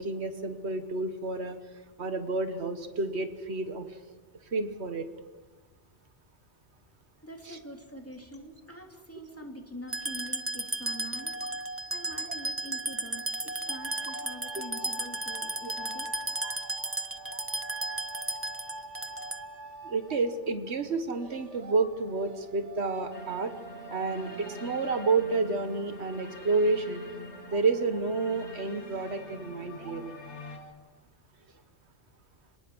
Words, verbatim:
making a simple tool for a or a birdhouse to get feel of feel for it. That's a good suggestion. I have seen some beginner friendly kits online. I might look into that. It's nice to have a tangible tool, isn't it? It is. It gives you something to work towards with the art, and it's more about a journey and exploration. There is a no end product in mind, really.